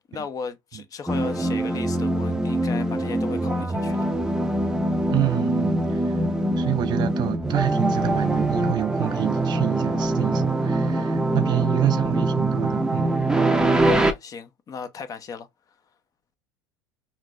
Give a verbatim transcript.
那我之之后要写一个 list，我应该把这些都会考虑进去的。嗯，所以我觉得都都还挺值得玩的，以后有空可以去一下试一试，那边娱乐项目也挺多的。嗯，行，那太感谢了。